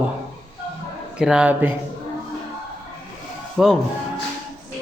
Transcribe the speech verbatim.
Grabe. Wow.